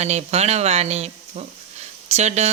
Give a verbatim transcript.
અને ભણવાની ચડ